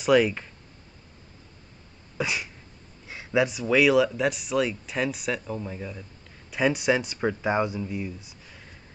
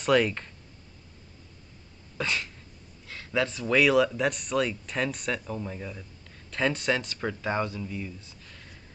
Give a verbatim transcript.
It's like that's way le that's like ten cent. Oh my god, ten cents per thousand views.